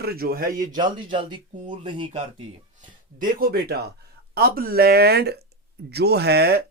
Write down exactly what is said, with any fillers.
Water जो है ये जल्दी जल्दी कूल नहीं करती। देखो बेटा, अब लैंड जो है